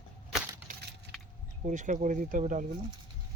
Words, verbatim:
পরিষ্কার করে দিতে হবে ডালগুলো।